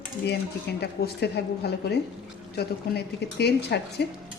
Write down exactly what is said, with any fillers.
দিয়ে আমি চিকেনটা কষতে থাকবো ভালো করে যতক্ষণ এর থেকে তেল ছাড়ছে